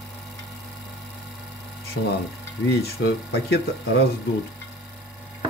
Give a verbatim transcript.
шланг. Видите, что пакет раздут.